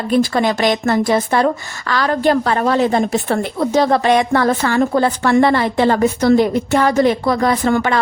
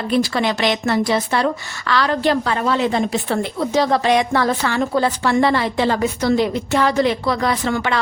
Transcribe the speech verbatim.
తగ్గించుకునే ప్రయత్నం చేస్తారు. ఆరోగ్యం పర్వాలేదనిపిస్తుంది. ఉద్యోగ ప్రయత్నాలు సానుకూల స్పందన అయితే లభిస్తుంది. విద్యార్థులు ఎక్కువగా శ్రమపడ